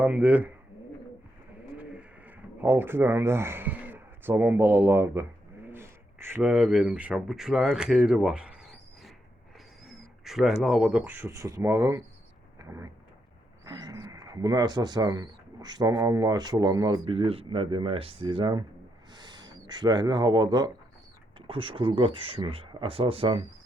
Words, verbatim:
Bəndi altı dənə də cavan balalardır. Küləyə vermişəm. Bu küləyin xeyri var. Küləkli havada quş uçurtmağın buna əsasən quşdan anlayışı olanlar bilir nə demək istəyirəm. Küləkli havada kuş kuruğa düşmür. Əsasən